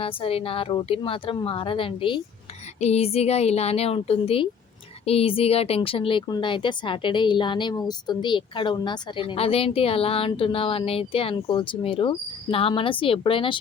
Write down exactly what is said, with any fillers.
సరే నా రొటీన్ మాత్రం మారదండి. ఈజీగా ఇలానే ఉంటుంది. ఈజీగా టెన్షన్ లేకుండా అయితే సాటర్డే ఇలానే ముగుస్తుంది ఎక్కడ ఉన్నా సరే. అదేంటి అలా అంటున్నావు అని అయితే అనుకోవచ్చు మీరు. నా మనసు ఎప్పుడైనా